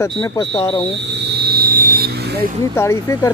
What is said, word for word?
सच में पछता रहा हूँ। मैं इतनी तारीफ़ें कर